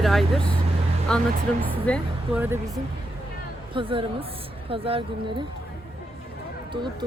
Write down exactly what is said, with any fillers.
Bir aydır anlatırım size. Bu arada bizim pazarımız, pazar günleri dolup dolup